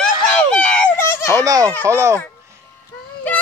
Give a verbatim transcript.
Hold on, hold on.